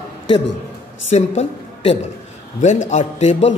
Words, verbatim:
table. Simple table. When a table